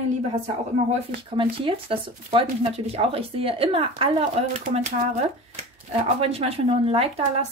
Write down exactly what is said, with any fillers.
Liebe hast ja auch immer häufig kommentiert. Das freut mich natürlich auch. Ich sehe immer alle eure Kommentare. Äh, auch wenn ich manchmal nur ein Like da lasse